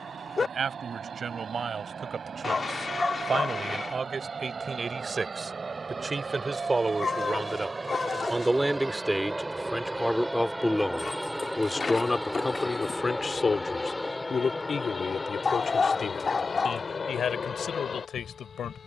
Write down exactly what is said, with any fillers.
Afterwards, General Miles took up the chase. Finally, in August eighteen eighty-six, the chief and his followers were rounded up. On the landing stage at the French harbor of Boulogne was drawn up a company of French soldiers who looked eagerly at the approaching steamer. He, he had a considerable taste of burnt